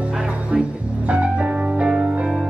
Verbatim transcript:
I don't like it.